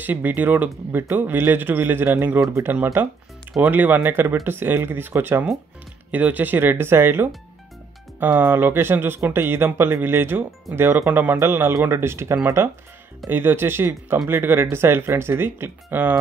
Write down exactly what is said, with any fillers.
BT road bit village to village running road bit అనమాట. Only one acre bit సేల్కి తీసుకొచ్చాము. ఇది వచ్చేసి రెడ్ సాయిల్. లొకేషన్ చూసుకుంటే ఈదంపల్లి విలేజు, దేవరకొండ మండల్, నల్గొండ డిస్టిక్ అనమాట. ఇది వచ్చేసి కంప్లీట్గా రెడ్ సాయిల్ ఫ్రెండ్స్. ఇది